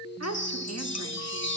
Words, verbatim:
As to answering these